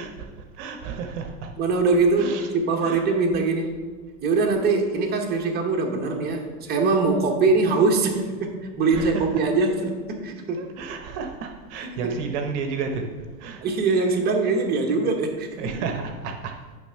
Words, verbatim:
Mana udah gitu si Pak Faridnya minta gini, ya udah nanti ini kan skripsi kamu udah bener nih ya, saya mah mau kopi ini haus, beliin saya kopi aja. Yang sidang dia juga tuh. Iya yang sidang kayaknya dia juga deh.